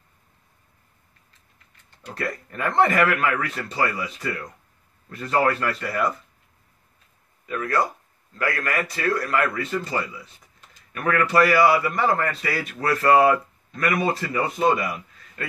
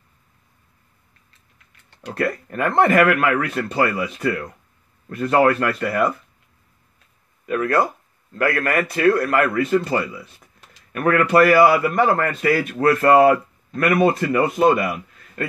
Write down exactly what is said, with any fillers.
Okay, and I might have it in my recent playlist too, which is always nice to have. There we go. Mega Man two in my recent playlist. And we're going to play uh, the Metal Man stage with uh, minimal to no slowdown.